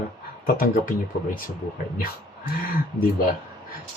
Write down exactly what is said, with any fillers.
tatanggapin niyo po ba yung sa buhay niyo? Di ba?